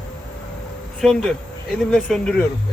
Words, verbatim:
Söndü. Elimle söndürüyorum.